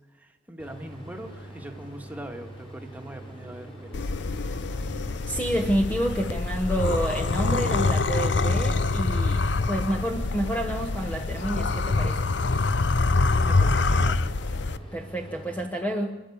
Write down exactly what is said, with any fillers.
Enviará mi número y yo con gusto la veo. Creo que ahorita me voy a poner a ver. Sí, definitivo que te mando el nombre, donde la puedes ver y pues mejor, mejor hablamos cuando la termines. ¿Qué te parece? Perfecto, pues hasta luego.